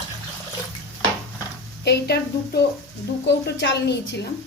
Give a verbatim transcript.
এইটার দুটো দু কৌটো চাল নিয়েছিলাম।